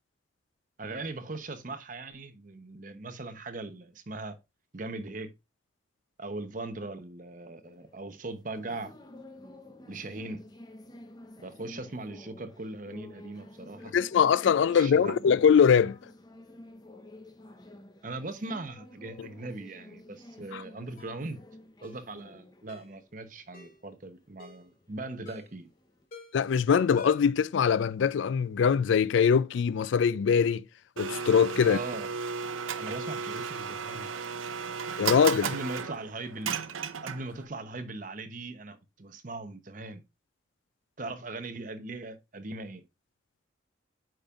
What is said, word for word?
اغاني بخش اسمعها يعني، ل- مثلا حاجه اللي اسمها جامد هيك، او الفاندرا ال- او صوت بجع لشاهين. بخش اسمع للجوكر كل اغانيه القديمه بصراحه. تسمع اصلا اندر جراوند الشين. ولا كله راب؟ انا بسمع أج- اجنبي يعني، بس اندر جراوند قصدك على؟ لا، ما سمعتش عن الحوار ده مع باند ده اكيد. لا مش باند بقى، قصدي بتسمع على باندات الاندر جراوند زي كايروكي، مسار اجباري، اوتوستراد كده. اه، انا بسمع كيروكي من زمان. يا راجل. قبل ما يطلع الهايب ال... قبل ما تطلع الهايب اللي عليه دي، انا كنت بسمعه من زمان. تعرف اغاني ليه ليه قديمه ايه؟